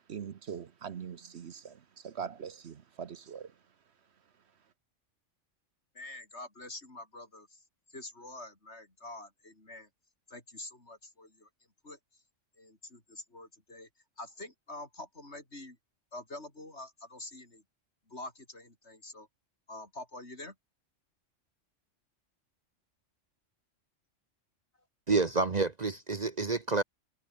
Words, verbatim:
into a new season. So God bless you for this word. Man, God bless you, my brother Fitzroy. My God, amen. Thank you so much for your input into this word today. I think uh, Papa may be available. I, I don't see any blockage or anything. So, uh, Papa, are you there? Yes, I'm here. Please, is it is it clear?